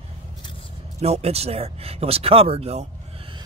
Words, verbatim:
Nope, it's there. It was covered though.